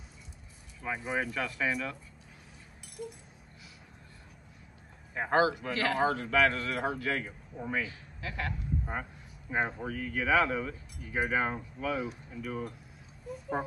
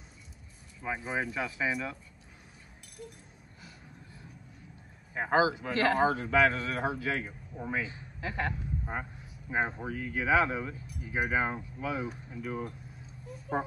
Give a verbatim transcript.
Like, go ahead and try to stand up. It hurts, but yeah. Not hurt as bad as it hurt Jacob or me. Okay. All right. Now, before you get out of it, you go down low and do a front